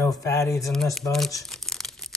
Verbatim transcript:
No fatties in this bunch.